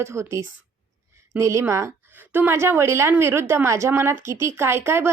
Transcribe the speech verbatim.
होतीस. निलिमा, तू माझ्या वडिलांविरुद्ध माझ्या मनात किती काय काय